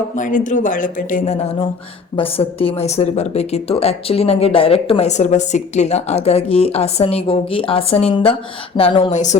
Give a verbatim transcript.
ಮಾಡಿದ್ರು ಬಾಳೆಪೇಟೆಯಿಂದ ನಾನು ಬಸ್ ಹತ್ತಿ ಮೈಸೂರಿಗೆ ಬರಬೇಕಿತ್ತು. ಆ್ಯಕ್ಚುಲಿ ನನಗೆ ಡೈರೆಕ್ಟ್ ಮೈಸೂರು ಬಸ್ ಸಿಕ್ಕಲಿಲ್ಲ, ಹಾಗಾಗಿ ಹಾಸನಿಗೆ ಹೋಗಿ ಹಾಸನಿಂದ ನಾನು ಮೈಸೂರು